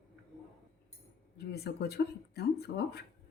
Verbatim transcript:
જોઈ શકો છો એકદમ સોફ્ટ